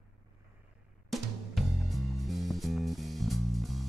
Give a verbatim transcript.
(no speech)